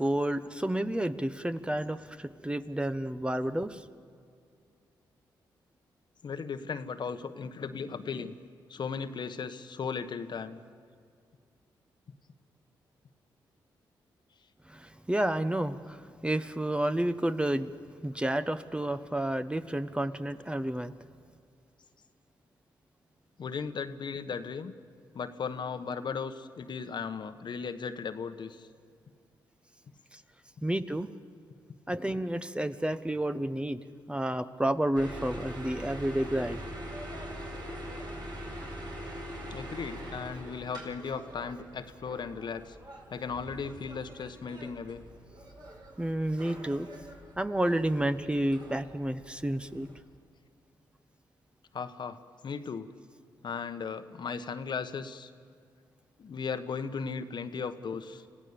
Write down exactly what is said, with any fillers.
Cold, so maybe a different kind of trip than Barbados. Very different, but also incredibly appealing. So many places, so little time. Yeah, I know. If uh, only we could uh, jet off to of a different continent every month. Wouldn't that be the dream? But for now, Barbados, it is. I am uh, really excited about this. Me too. I think it's exactly what we need. A proper break from the everyday grind. Agreed, and we'll have plenty of time to explore and relax. I can already feel the stress melting away. Mm, me too. I'm already mentally packing my swimsuit. Haha, me too. And uh, my sunglasses, we are going to need plenty of those.